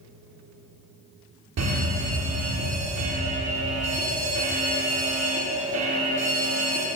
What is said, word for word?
(no speech)